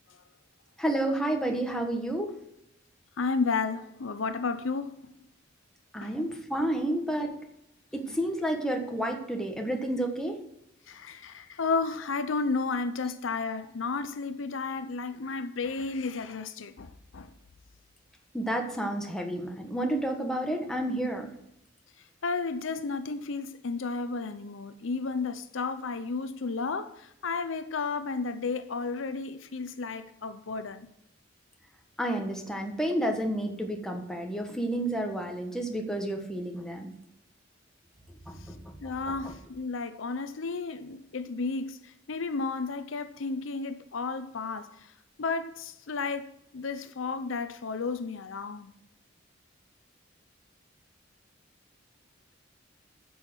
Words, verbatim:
Hello, hi buddy, how are you? I'm well. What about you? I am fine, but it seems like you're quiet today. Everything's okay? Oh, I don't know. I'm just tired. Not sleepy tired, like my brain is exhausted. That sounds heavy, man. Want to talk about it? I'm here. Oh, it just nothing feels enjoyable anymore. Even the stuff I used to love, I wake up and the day already feels like a burden. I understand. Pain doesn't need to be compared. Your feelings are valid just because you're feeling them. Yeah, like honestly, it weeks, maybe months. I kept thinking it all passed, but it's like this fog that follows me around.